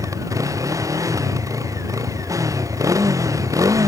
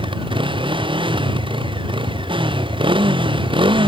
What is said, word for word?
(no speech)